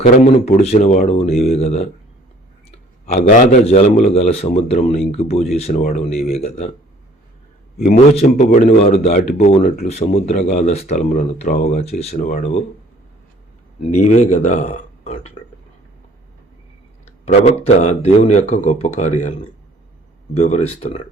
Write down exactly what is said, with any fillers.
అక్రమును పొడిచిన వాడవు నీవే కదా, అగాధ జలములు గల సముద్రమును ఇంకిపోజేసిన వాడవు నీవే కదా. విమోచింపబడిన వారు దాటిపోవునట్లు సముద్రగాధ స్థలములను త్రోవగా చేసిన వాడవు నీవే కదా అంటున్నాడు. ప్రవక్త దేవుని యొక్క గొప్ప కార్యాలను వివరిస్తున్నాడు.